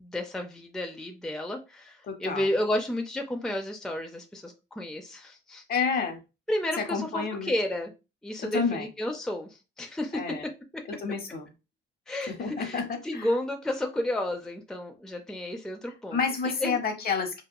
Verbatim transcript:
dessa vida ali dela. Eu ve Total. eu gosto muito de acompanhar os stories das pessoas que eu conheço. É, Primeiro você porque eu sou acompanha mui fofoqueira, isso eu define também. quem eu sou. É, eu também sou. Segundo que eu sou curiosa, então já tem esse outro ponto. Mas E você é ter daquelas que